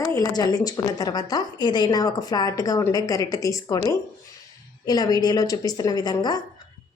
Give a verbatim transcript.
ఇలా జల్లించుకున్న తర్వాత ఏదైనా ఒక ఫ్లాట్గా ఉండే గరిటె తీసుకొని ఇలా వీడియోలో చూపిస్తున్న విధంగా